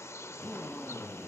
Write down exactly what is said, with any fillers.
(no speech)